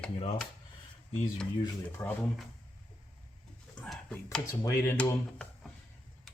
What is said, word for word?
taking it off. These are usually a problem, but you put some weight into them,